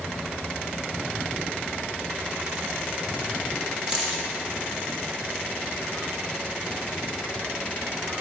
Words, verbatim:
(no speech)